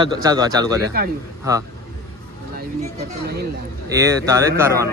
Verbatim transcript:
ચાલો ચાલુ કરી દે. હા લાઈવ ની કરતો નહીં એ તારે કરવાનું.